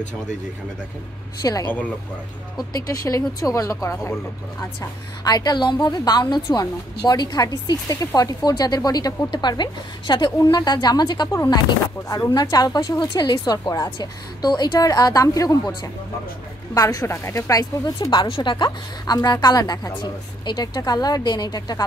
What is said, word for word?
হচ্ছে আমাদের যে এখানে দেখেন সেলাই ওভারলক করা আছে, প্রত্যেকটা সেলাই হচ্ছে ওভারলক করা থাকবে। আচ্ছা, আর এটা লম্বা হবে বাউন্ন চুয়ান্ন, বডি ছাব্বিশ থেকে চুয়াল্লিশ যাদের বডি এটা পড়তে পারবেন। সাথে ওন্নাটা জামা যে কাপড় ওন্না একই কাপড়, আর ওন্নার চারপাশে হচ্ছে লেস ওয়ার্ক করা আছে। তো এটার দাম কিরকম পড়ছে? বারোশো টাকা। এটা প্রাইস পড়বে হচ্ছে বারোশো টাকা। আমরা কালার দেখাচ্ছি, এটা একটা কালার, দেন এটা একটা কালার।